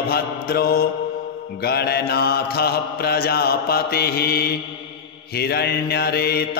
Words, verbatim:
भद्रो गणनाथः प्रजापतिः हिरण्यरेतः